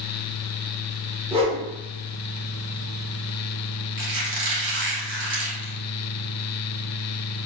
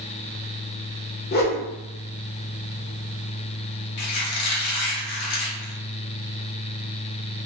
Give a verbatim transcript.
(no speech)